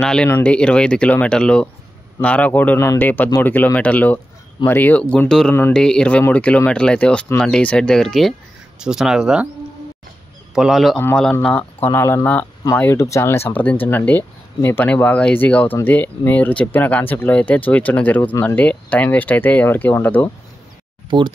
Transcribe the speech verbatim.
తెనాలి నుండి ఇరవై ఐదు కిలోమీటర్లు, నారాకోడూరు నుండి పదమూడు కిలోమీటర్లు మరియు గుంటూరు నుండి ఇరవై మూడు కిలోమీటర్లు అయితే వస్తుందండి ఈ సైట్ దగ్గరికి. చూస్తున్నారు కదా. పొలాలు అమ్మాలన్నా కొనాలన్నా మా యూట్యూబ్ ఛానల్ని సంప్రదించండి. మీ పని బాగా ఈజీగా అవుతుంది. మీరు చెప్పిన కాన్సెప్ట్లో అయితే చూపించడం జరుగుతుందండి. టైం వేస్ట్ అయితే ఎవరికి ఉండదు. పూర్తి